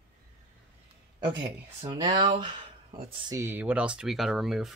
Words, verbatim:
Okay, so now, let's see, what else do we gotta remove